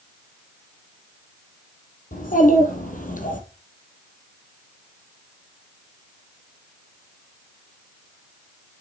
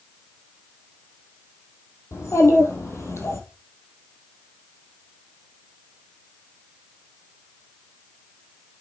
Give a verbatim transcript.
Alo.